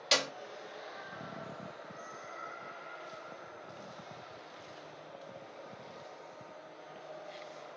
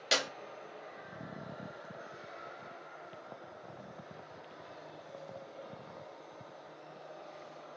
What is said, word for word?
(no speech)